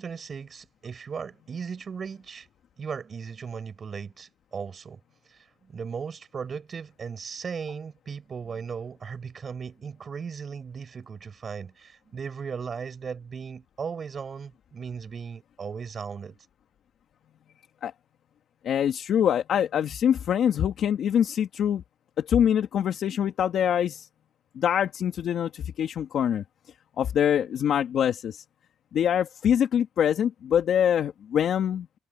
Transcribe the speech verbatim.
twenty-six, if you are easy to reach, you are easy to manipulate also. The most productive and sane people I know are becoming increasingly difficult to find. They've realized that being always on means being always on it. I, uh, it's true. I, I I've seen friends who can't even see through a two minute conversation without their eyes darts into the notification corner of their smart glasses. They are physically present, but their RAM